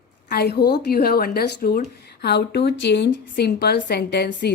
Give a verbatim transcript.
I hope you have understood how to change simple sentences.